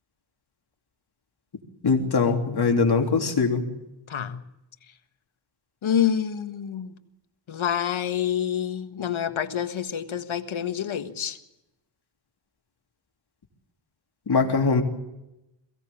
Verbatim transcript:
Então, eu ainda não consigo. Tá. Hum, vai. Na maior parte das receitas vai creme de leite. Macarrão.